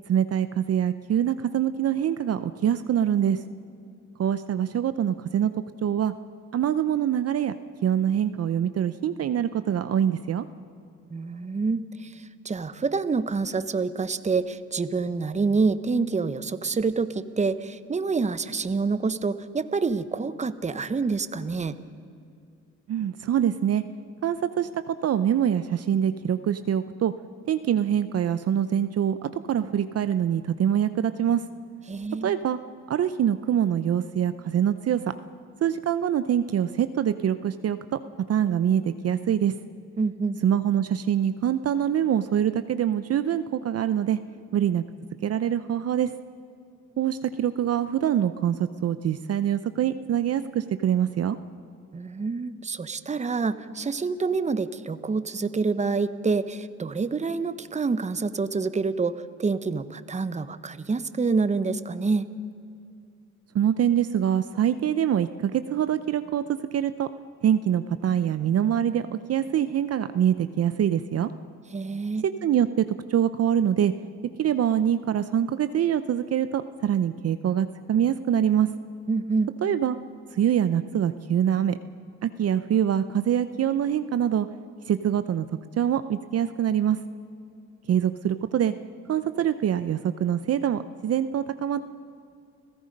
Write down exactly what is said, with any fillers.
冷たい風や急な風向きの変化が起きやすくなるんです。こうした場所ごとの風の特徴は、雨雲の流れや気温の変化を読み取るヒントになることが多いんですよ。うーん。じゃあ普段の観察を生かして自分なりに天気を予測するときってメモや写真を残すとやっぱり効果ってあるんですかね？うん、そうですね。観察したことをメモや写真で記録しておくと、天気の変化やその前兆を後から振り返るのにとても役立ちます。へえ。例えば、ある日の雲の様子や風の強さ、数時間後の天気をセットで記録しておくとパターンが見えてきやすいです。うんうん。スマホの写真に簡単なメモを添えるだけでも十分効果があるので、無理なく続けられる方法です。こうした記録が普段の観察を実際の予測につなげやすくしてくれますよ。うーん、そしたら、写真とメモで記録を続ける場合って、どれぐらいの期間観察を続けると天気のパターンがわかりやすくなるんですかね？その点ですが、最低でもいっかげつほど記録を続けると、天気のパターンや身の回りで起きやすい変化が見えてきやすいですよ。へえ。季節によって特徴が変わるので、できればにからさんかげつ以上続けると、さらに傾向がつかみやすくなります。うんうん。例えば、梅雨や夏は急な雨、秋や冬は風や気温の変化など、季節ごとの特徴も見つけやすくなります。継続することで、観察力や予測の精度も自然と高まって